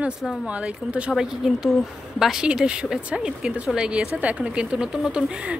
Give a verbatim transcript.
আসসালামু আলাইকুম। তো সবাইকে কিন্তু বাসি ঈদের শুভেচ্ছা। ঈদ কিন্তু চলে গিয়েছে, তো এখন কিন্তু নতুন নতুন